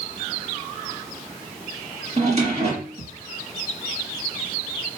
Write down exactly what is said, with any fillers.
(no speech)